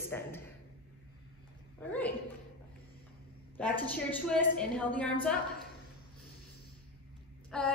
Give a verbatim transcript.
extend. All right, back to chair twist. Inhale the arms up.